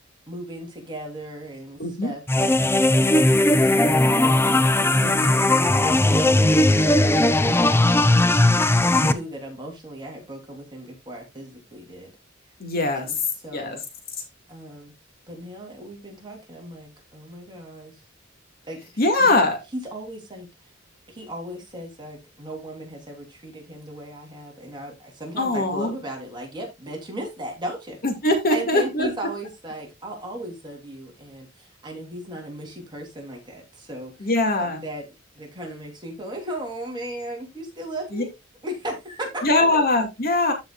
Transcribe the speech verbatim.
moving together and Mhm. stuff. That emotionally I had broke up with him before I physically did. Um, Yes, so, yes. um, but now that we've been talking, I'm like, oh my gosh. Like, cause Yeah. he's always like, he always says like, no woman has ever treated him the way I have, and I sometimes I gloat Oh. about it, like, yep, bet you missed that, don't you? And then he's always like, I'll always love you, and I know he's not a mushy person like that, so Yeah. that that kind of makes me feel like, oh man, you still love me. Y- yeah, yeah.